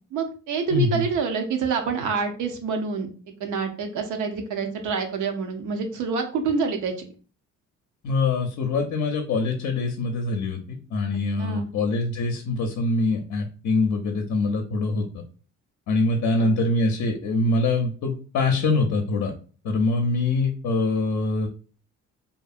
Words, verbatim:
मग ते हं, तुम्ही हं. कधी ठरवलं, की चला आपण आर्टिस्ट बनून एक नाटक असं काहीतरी करायचं ट्राय करूया म्हणून? म्हणजे सुरुवात कुठून झाली त्याची? अ, सुरुवात ते माझ्या कॉलेजच्या डेजमध्ये झाली होती आणि अ, अच्छा, कॉलेज डेजपासून मी ॲक्टिंग वगैरेचं मला थोडं होतं आणि मग अच्छा. त्यानंतर मी असे मला तो पॅशन होता थोडा. तर मग मी अ